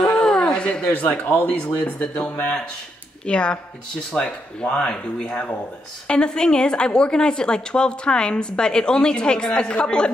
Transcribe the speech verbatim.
to organize it. There's like all these lids that don't match. Yeah. It's just like, why do we have all this? And the thing is, I've organized it like twelve times, but it only takes a couple of